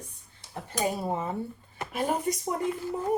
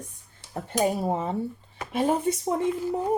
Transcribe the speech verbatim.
a plain one. I love this one even more.